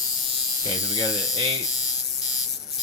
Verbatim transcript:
Okay, so we got it at eight.